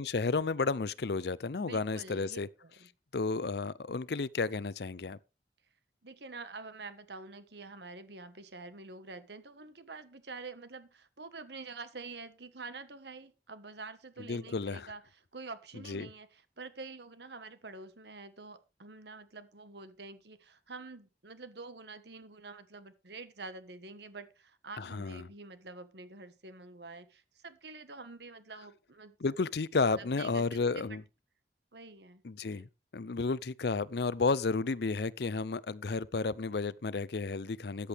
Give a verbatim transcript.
शहरों में बड़ा मुश्किल हो जाता है ना उगाना इस बिल्कुल, तरह ये से, तो है। तो अ, उनके लिए क्या कहना चाहेंगे आप? देखिए ना, अब मैं बताऊँ ना कि हमारे भी यहाँ पे शहर में लोग रहते हैं, तो उनके पास बेचारे मतलब वो भी अपनी जगह सही है कि खाना तो है ही, अब बाज़ार से तो लेना ही बिल्कुल। पड़ेगा, कोई ऑप्शन ही जी। नहीं है। पर कई लोग ना हमारे पड़ोस में हैं, तो हम ना मतलब वो बोलते हैं कि हम मतलब दो गुना, तीन गुना मतलब रेट ज़्यादा दे देंगे, बट आप हमें हाँ। भी मतलब अपने घर से मँगवाएँ। सबके लिए तो हम भी मतलब मत बिल्कुल ठीक कहा मतलब आपने नहीं कर और सकते, अम, बट वही है। जी, बिल्कुल ठीक कहा आपने और बहुत ज़रूरी भी है कि हम घर पर अपने बजट में रह के हेल्दी खाने को